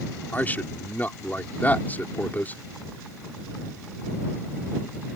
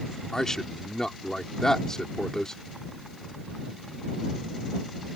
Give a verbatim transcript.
I should not like that, said Porthos.